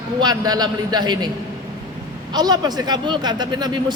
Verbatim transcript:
kuat dalam lidah ini. Allah pasti kabulkan, tapi Nabi Musa